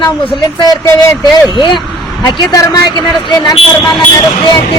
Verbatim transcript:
ನಾವು ಮುಸ್ಲಿಮ್ಸ್ ಇರ್ತೇವೆ ಅಂತ ಹೇಳಿ ಅಕ್ಕಿ ಧರ್ಮ ಆಕಿ ನಡೆಸ್ಲಿ, ನನ್ನ ಧರ್ಮನ ನಡೆಸ್ಲಿ ಅಂತ